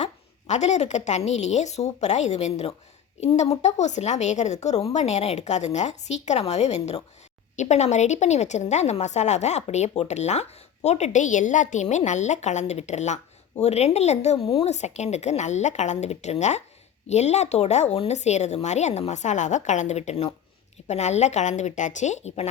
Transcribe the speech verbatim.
அதில் இருக்க தண்ணியிலேயே சூப்பராக இது வெந்துடும். இந்த முட்டைக்கோசுலாம் வேகிறதுக்கு ரொம்ப நேரம் எடுக்காதுங்க, சீக்கிரமாகவே வெந்துடும். இப்போ நம்ம ரெடி பண்ணி வச்சுருந்த அந்த மசாலாவை அப்படியே போட்டுடலாம். போட்டுட்டு எல்லாத்தையுமே நல்லா கலந்து விட்டுடலாம். ஒரு ரெண்டுலேருந்து மூணு செகண்டுக்கு நல்லா கலந்து விட்டுருங்க. எல்லாத்தோட ஒன்று சேருறது மாதிரி அந்த மசாலாவை கலந்து விட்டுடணும். இப்போ நல்லா கலந்து விட்டாச்சு. இப்போ